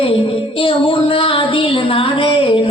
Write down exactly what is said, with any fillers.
એવું ના દિલ ના રે